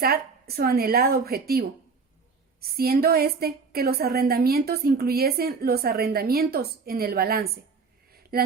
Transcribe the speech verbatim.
su anhelado objetivo, siendo este que los arrendamientos incluyesen los arrendamientos en el balance.